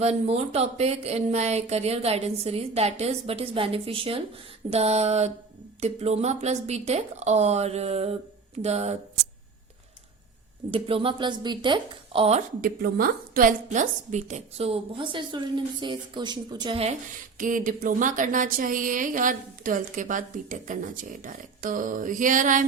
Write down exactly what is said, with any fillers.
one more topic in my career guidance series, that is what is beneficial, the diploma plus B Tech or uh, the diploma plus BTech और diploma twelfth plus BTech. सो बहुत सारे student ने मुझसे एक question पूछा है कि diploma करना चाहिए या ट्वेल्थ के बाद बीटेक करना चाहिए डायरेक्ट. तो हियर आई एम